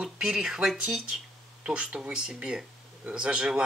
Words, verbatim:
перехватить то, что вы себе зажелали.